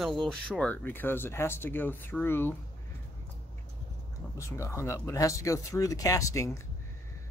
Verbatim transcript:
a little short because it has to go through, oh, this one got hung up, but it has to go through the casting